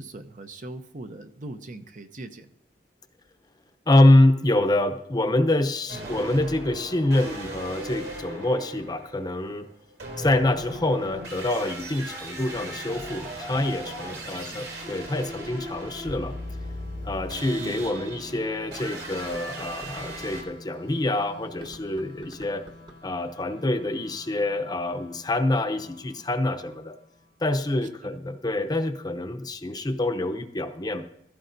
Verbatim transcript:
损和修复的路径可以借鉴？嗯，有的。我们的信我们的这个信任和这种默契吧，可能在那之后呢，得到了一定程度上的修复。他也曾呃，曾对，他也曾经尝试了，呃，去给我们一些这个呃，这个奖励啊，或者是一些，呃，团队的一些，呃，午餐呐，一起聚餐呐什么的。但是可能对，但是可能形式都流于表面。